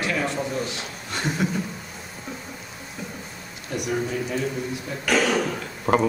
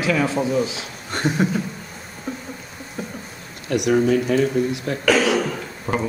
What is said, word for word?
Maintainer for girls. Is there a maintainer for these specs? Probably.